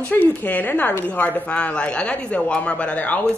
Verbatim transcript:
I'm sure you can. They're not really hard to find. Like, I got these at Walmart, but they're always